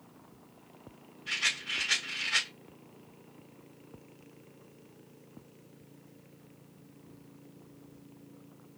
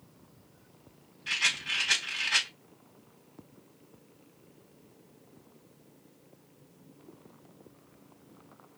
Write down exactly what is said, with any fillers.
(no speech)